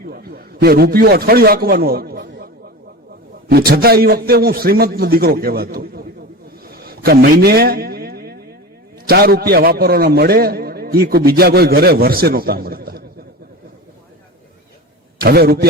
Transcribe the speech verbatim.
કે રૂપિયો અઠવાડિયું આંકવાનો ને છતાં એ વખતે હું શ્રીમંતનો દીકરો કહેવાતો કે મહિને ચાર રૂપિયા વાપરવાના મળે એ કોઈ બીજા કોઈ ઘરે વર્ષે નહોતા મળતા. હવે રૂપિયા